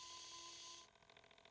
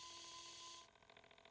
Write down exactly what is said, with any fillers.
(no speech)